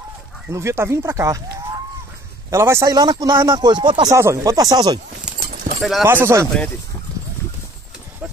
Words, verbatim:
Eu não vi, tá vindo pra cá. Ela vai sair lá na, na, na coisa. Pode passar, Zóio. Pode passar, Zóio. Passa, Zóio.